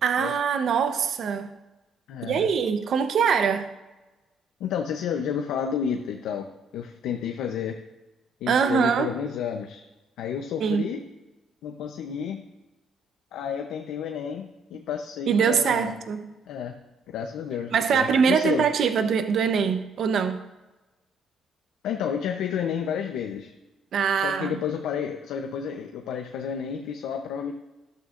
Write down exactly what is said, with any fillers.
Ah, nossa. E É. aí, como que era? Então, não sei se você já ouviu falar do ITA e tal. Eu tentei fazer esse daí por Aham, alguns anos. Aí eu sim. sofri, não consegui. Aí eu tentei o Enem e E passei deu certo. diretamente. É, graças a Deus, deu Mas foi a certo. E o primeira seu? tentativa do, do Enem, ou não? Ah, então, eu tinha feito o Enem várias vezes. Só que depois Ah, eu parei, só que depois eu parei de fazer o Enem e fiz só a prova